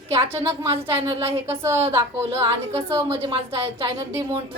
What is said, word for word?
की अचानक माझ्या चॅनलला हे कसं दाखवलं आणि कसं म्हणजे माझं चॅनल डिमोन